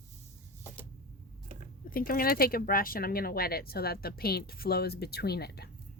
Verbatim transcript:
I think I'm going to take a brush and I'm going to wet it so that the paint flows between it.